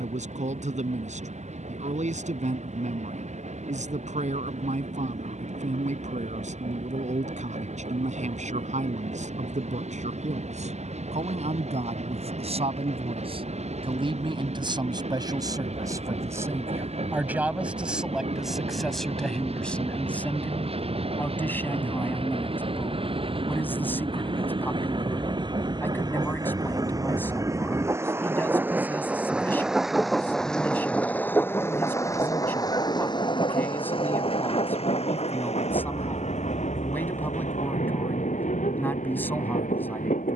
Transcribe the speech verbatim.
was called to the ministry. The earliest event of memory is the prayer of my father at family prayers in the little old cottage in the Hampshire Highlands of the Berkshire Hills, calling on God with a sobbing voice to lead me into some special service for the Savior. Our job is to select a successor to Henderson and send him out to Shanghai on the next boat. What is the secret of its popularity? I could never explain to myself or others. He does possess sufficient class and initiative for his present job. Occasionally applause made me feel that somehow the way to public oratory would not be so hard as I